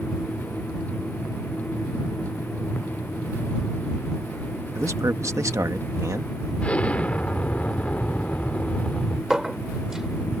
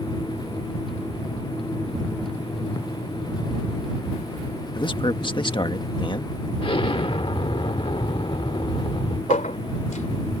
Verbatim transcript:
For this purpose they started, and